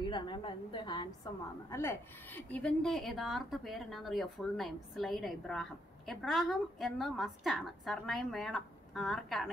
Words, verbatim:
വീടാണ് കണ്ടോ, എന്ത് ഹാൻസം ആണ് അല്ലേ. ഇവന്റെ യഥാർത്ഥ പേരെന്നാന്നറിയോ? Full name slide Abraham. Abraham എന്ന് മസ്റ്റാണ്, സർനെയിം വേണം ആർക്കാണ്